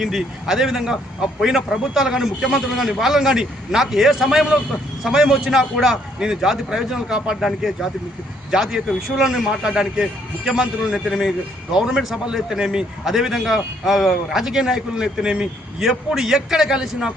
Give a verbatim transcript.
అదేవిధంగా పోయిన ప్రభుత్వాలు కానీ ముఖ్యమంత్రులు కానీ వాళ్ళని కానీ నాకు ఏ సమయంలో సమయం వచ్చినా కూడా నేను జాతి ప్రయోజనాలు కాపాడడానికే జాతి జాతి యొక్క విషయాలను మాట్లాడడానికే ముఖ్యమంత్రులను ఎత్తనేమి గవర్నమెంట్ సభలు ఎత్తనేమి అదేవిధంగా రాజకీయ నాయకులను ఎత్తనేమి ఎప్పుడు ఎక్కడ కలిసినా